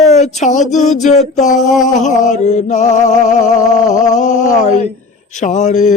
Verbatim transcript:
ছাদ যে তাহার নাই সাড়ে